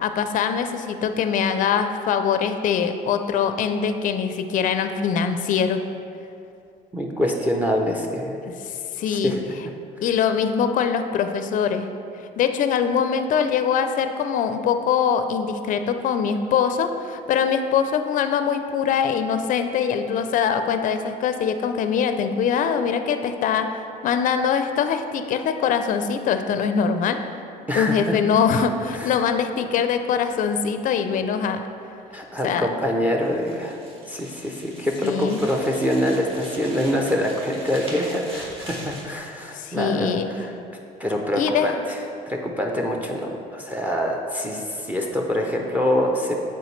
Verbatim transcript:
A pasar necesito que me haga favores de otro ente que ni siquiera eran financieros. Muy cuestionables. Sí. sí. Y lo mismo con los profesores. De hecho, en algún momento él llegó a ser como un poco indiscreto con mi esposo, pero mi esposo es un alma muy pura e inocente y él no se daba cuenta de esas cosas. Y yo como que, mira, ten cuidado, mira que te está mandando estos stickers de corazoncito, esto no es normal. Un jefe no, no manda stickers de corazoncito y menos a... Al o sea, compañero, sí, sí, sí, qué poco sí. profesional está haciendo y no se da cuenta de ella. Sí. Vale. Pero preocupante, de... preocupante mucho, ¿no? O sea, si, si esto, por ejemplo, se